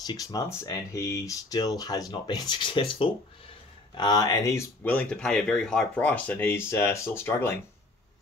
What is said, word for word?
six months and he still has not been successful. Uh, and he's willing to pay a very high price, and he's uh, still struggling.